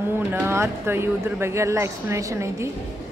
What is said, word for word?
Moon earth ಇದ್ರ ಬಗ್ಗೆ ಎಲ್ಲ ಎಕ್ಸ್ಪ್ಲನೇಷನ್ ಐತಿ.